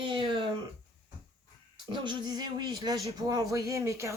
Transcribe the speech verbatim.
Et euh, donc je vous disais, oui, là je vais pouvoir envoyer mes cartes